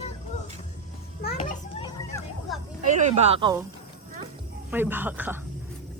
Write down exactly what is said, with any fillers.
Ayun, may baka oh. May baka.